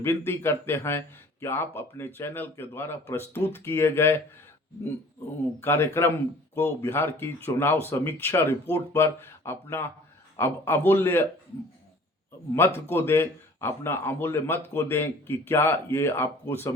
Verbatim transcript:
विनती करते हैं कि आप अपने चैनल के द्वारा प्रस्तुत किए गए कार्यक्रम को बिहार की चुनाव समीक्षा रिपोर्ट पर अपना अब अमूल्य मत को दें अपना अमूल्य मत को दें कि क्या ये आपको